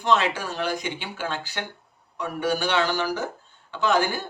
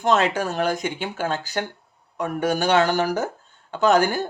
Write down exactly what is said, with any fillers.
ആയിട്ട് നിങ്ങൾ ശരിക്കും കണക്ഷൻ ഉണ്ട് എന്ന് കാണുന്നുണ്ട്. അപ്പോൾ അതിന്